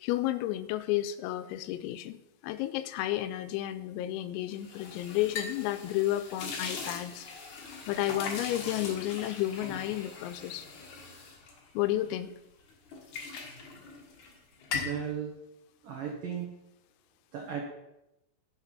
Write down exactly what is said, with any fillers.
human to interface uh, facilitation. I think it's high energy and very engaging for a generation that grew up on iPads. But I wonder if we are losing the human eye in the process. What do you think? Well, I think the